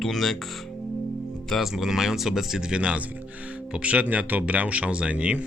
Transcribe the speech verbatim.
gatunek teraz mający obecnie dwie nazwy. Poprzednia to Brown Shawnee,